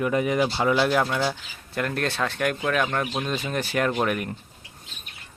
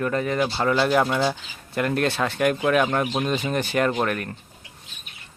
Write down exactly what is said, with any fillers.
ভিডিওটা যদি ভালো লাগে আপনারা চ্যানেলটিকে সাবস্ক্রাইব করে আপনার বন্ধুদের সঙ্গে শেয়ার করে দিন।